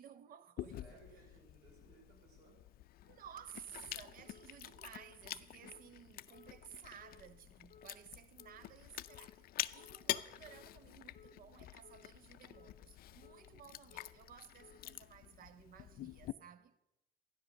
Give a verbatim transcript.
alguma coisa. Nossa, me atingiu demais. Eu fiquei assim, complexada. Tipo, parecia que nada ia esperar. E um outro drama também muito bom é Caçadores de Demônios. Muito bom também. Eu gosto dessa coisa mais vibe magia, sabe?